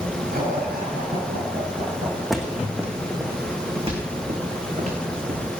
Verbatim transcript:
(no speech)